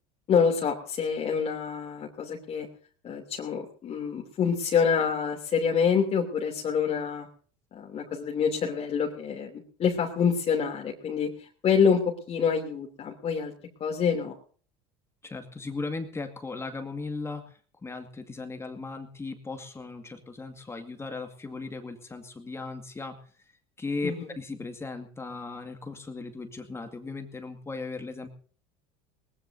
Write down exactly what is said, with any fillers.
Non lo so se è una cosa che, uhm, diciamo, mhmm, funziona seriamente oppure è solo una uhm, una cosa del mio cervello che le fa funzionare, quindi quello un pochino aiuta, poi altre cose no. Certo, sicuramente ecco la camomilla, come altre tisane calmanti, possono in un certo senso aiutare ad affievolire quel senso di ansia che Mh-mh. magari si presenta nel corso delle tue giornate. Ovviamente non puoi averle sem